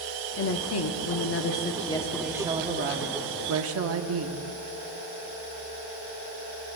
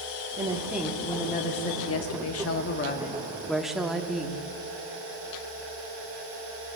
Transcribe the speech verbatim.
And I think when another such yesterday shall arrive, where shall I be?